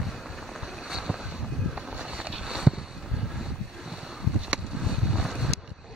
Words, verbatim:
(no speech)